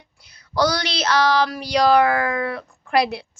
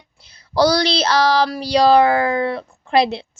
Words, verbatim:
only um your credits.